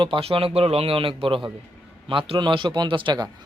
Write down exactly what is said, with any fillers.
পাশে অনেক বড়, লংয়ে অনেক বড় হবে, মাত্র নয়শো পঞ্চাশ টাকা।